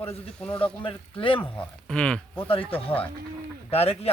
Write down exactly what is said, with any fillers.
পরে যদি কোনো রকমের ক্লেম হয়, প্রতারিত হয়, ডাইরেক্টলি